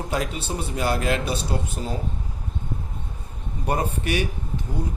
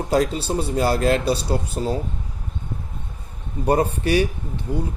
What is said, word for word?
Title समझ में आ गया है। डस्ट ऑफ स्नो, बर्फ़ के धूल